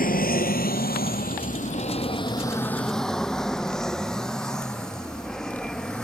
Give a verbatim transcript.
(no speech)